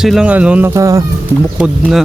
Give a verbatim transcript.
silang ano, nakabukod na